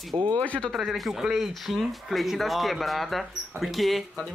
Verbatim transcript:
Hoje eu tô trazendo aqui o Cleitinho, Cleitinho das Quebradas, porque